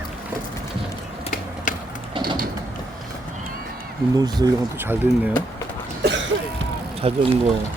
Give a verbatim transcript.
운동시설 이런 것도 잘 됐네요. 자전거